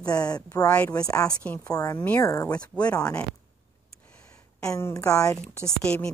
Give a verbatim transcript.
the bride was asking for a mirror with wood on it. And God just gave me